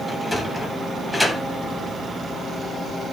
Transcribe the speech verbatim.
(no speech)